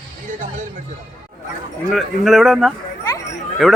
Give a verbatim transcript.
നിങ്ങൾ നിങ്ങൾ എവിടെ വന്നാ?